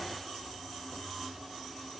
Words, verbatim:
(no speech)